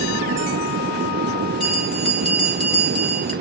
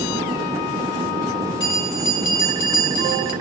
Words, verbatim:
(no speech)